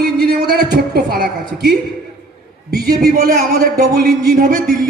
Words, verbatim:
ইঞ্জিনের মধ্যে একটা ছোট্ট ফারাক আছে। কি? বিজেপি বলে আমাদের ডবল ইঞ্জিন হবে, দিল্লি